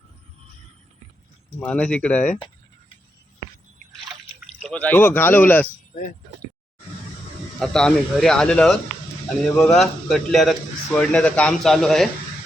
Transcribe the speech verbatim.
मानस इकडे आहे. हो घालवलास. आता आम्ही घरी आलेलो आहोत आणि हे बघा कटले आता सोडण्याचं काम चालू आहे.